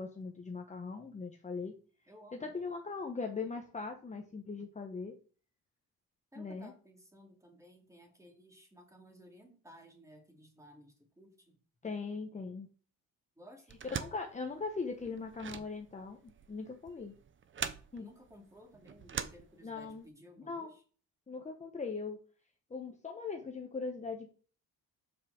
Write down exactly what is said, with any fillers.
gosto muito de macarrão, como eu te falei. Eu Tenta amo. pedir um macarrão, que é bem mais fácil, mais simples de fazer, Sabe o que eu né? tava pensando também? Tem aqueles macarrões orientais, né? Aqueles lames, tu curte? Tem, tem. Gosta? Eu nunca, eu nunca fiz aquele macarrão oriental, nunca comi. Nunca comprou também? Não teve curiosidade de Não, pedir alguma vez? não, nunca comprei. Eu, eu- só uma vez que eu tive curiosidade